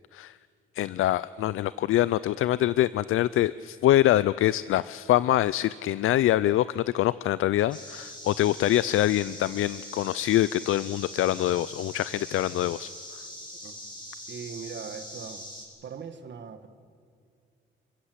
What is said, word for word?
en la, no, en la oscuridad no, te gustaría mantenerte, mantenerte fuera de lo que es la fama, es decir, que nadie hable de vos, que no te conozcan en realidad, o te gustaría ser alguien también conocido y que todo el mundo esté hablando de vos, o mucha gente esté hablando de vos? Y mira, esto para mí es una